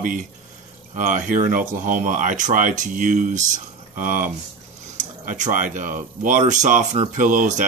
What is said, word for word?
uh, here in Oklahoma, I tried to use, um, I tried uh, water softener pillows that